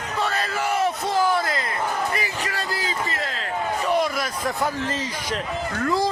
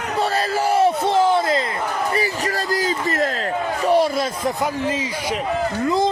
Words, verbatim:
Bonello fuori, incredibile, Torres fallisce.